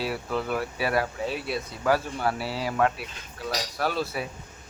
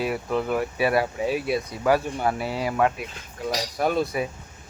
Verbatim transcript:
તો જો અત્યારે આપણે આવી ગયા છીએ બાજુમાં અને માટી કલાક ચાલુ છે